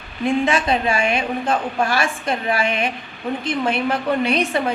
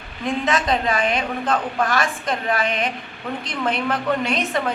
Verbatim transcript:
निंदा कर रहा है, उनका उपहास कर रहा है, उनकी महिमा को नहीं समझ